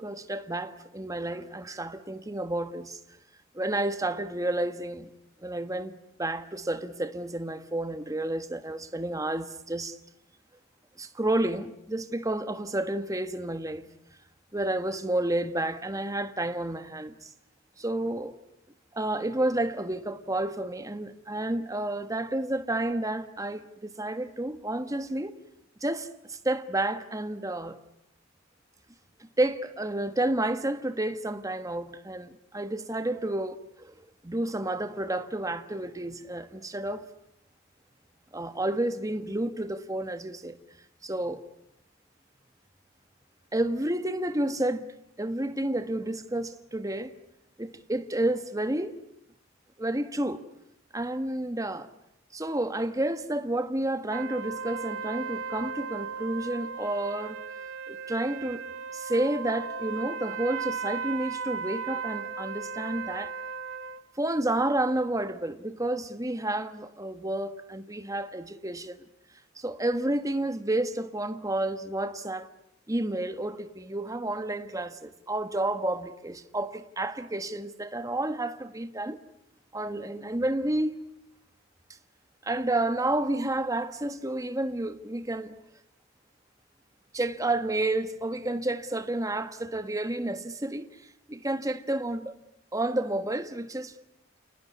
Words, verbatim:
a step back in my life and started thinking about is when I started realizing, when I went back to certain settings in my phone and realized that I was spending hours just scrolling just because of a certain phase in my life where I was more laid back and I had time on my hands. So uh, it was like a wake up call for me, and and uh, that is the time that I decided to consciously just step back and uh, take uh, tell myself to take some time out, and I decided to do some other productive activities uh, instead of uh, always being glued to the phone, as you said. So everything that you said, everything that you discussed today, it it is very, very true. And uh, so I guess that what we are trying to discuss and trying to come to conclusion, or trying to say that, you know, the whole society needs to wake up and understand that phones are unavoidable because we have uh, work and we have education. So everything is based upon calls, WhatsApp, email, O T P. You have online classes or job obligation, obli- applications that are all have to be done online. And when we and uh, now we have access to, even you we can check our mails, or we can check certain apps that are really necessary. We can check them on on the mobiles, which is